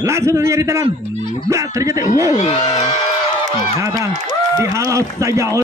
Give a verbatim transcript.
Langsung terjadi dalam. Terjadi. Wow. Ternyata dihalau saja oleh